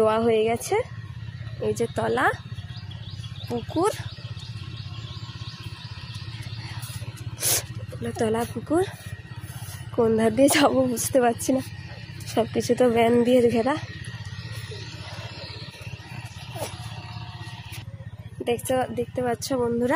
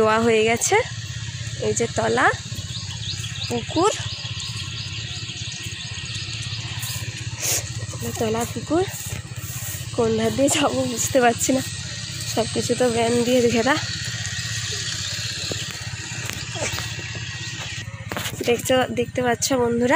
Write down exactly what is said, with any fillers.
দেওয়া হয়ে গেছে। এই যে তলা পুকুর, তলা পুকুর, কোন ধার দিয়ে যাবো বুঝতে পারছি না, সব কিছু তো ব্যান দিয়ে ঘেরা। দেখতে দেখতে পাচ্ছ বন্ধুরা।